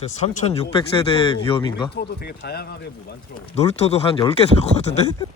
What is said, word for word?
삼천육백 세대의 위험인가? 놀이터도 되게 다양하게 뭐 많더라고. 놀이터도 한 열 개 될 것 같은데?